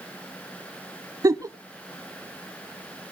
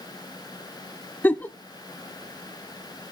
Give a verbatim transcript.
(no speech)